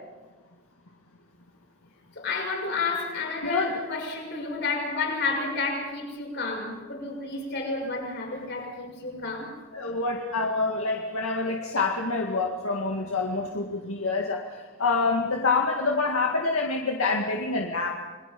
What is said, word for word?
So I want to ask another question to you, that one habit that keeps you calm. Could you please tell your one habit that keeps you calm? Uh, what uh, like when I was like started my work from home, it's almost two to three years. Uh, um, the calm another one habit that I make, that I'm taking a nap.